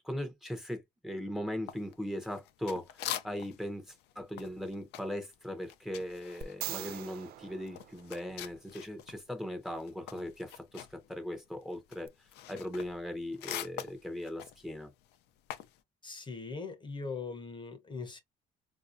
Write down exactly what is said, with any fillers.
Quando c'è se ehm, il momento in cui esatto hai pensato di andare in palestra perché magari non ti vedevi più bene, nel senso c'è c'è stata un'età, un qualcosa che ti ha fatto scattare questo, oltre ai problemi magari, ehm, che avevi alla schiena? Sì, io, mhmm, in s